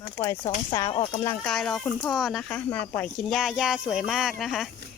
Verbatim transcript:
มาปล่อยสองสาวออกกำลังกายรอคุณพ่อนะคะมาปล่อยกินหญ้าหญ้าสวยมากนะคะ